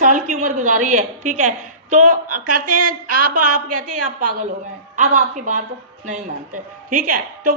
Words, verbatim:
साल की उम्र गुजारी है, ठीक है, तो कहते हैं अब आप कहते हैं आप पागल हो गए, अब आपकी बात नहीं मानते, ठीक है। तो